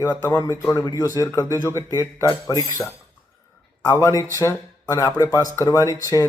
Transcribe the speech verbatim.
એવા તમામ મિત્રોને વિડીયો શેર કરી દેજો કે ટેટ ટાટ પરીક્ષા આવવાની જ છે અને આપણે પાસ કરવાની જ છે.